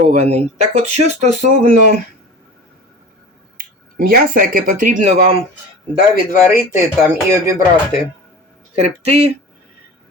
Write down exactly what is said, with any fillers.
Так от, що стосовно м'яса, яке потрібно вам, да, відварити там і обібрати хребти,